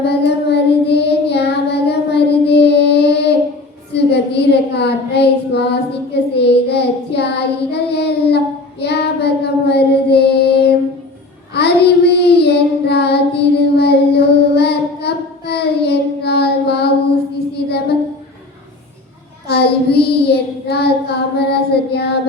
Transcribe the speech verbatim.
ஞாபகமருதே ஞாபகமருதே சுகதீர காற்றை சுவாசிக்க செய்த தியாகிகள் எல்லாம் ஞாபகம் வருதே. அறிவு என்றால் திருவள்ளுவர், கப்பல் என்றால் வ உ சி சிதம்பரம், கல்வி என்றால் காமராசர் ஞாபகம்